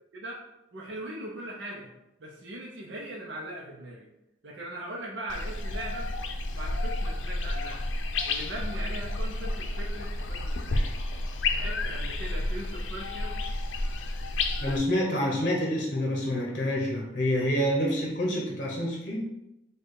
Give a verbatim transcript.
كده وحلوين وكل حاجه، بس يونيتي هي اللي معلقه في دماغي. لكن انا هقول لك بقى على اسم لعبه ما اعتقدش انك سمعت عنها، اللي مبني عليها كونسبت الفكره قبل كده برنس اوف بيرسيا. انا سمعت عن سمعت الاسم ده بس ما لعبتهاش. لا هي هي نفس الكونسبت بتاع سانس كريد.